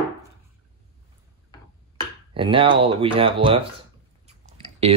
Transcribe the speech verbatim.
And now all that we have left